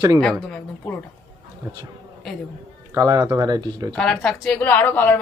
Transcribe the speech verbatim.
একদম একদম পুরোটা। আচ্ছা এই দেখুন কালার এত ভ্যারাইটিস রয়েছে, কালার থাকছে, এগুলো আরো কালার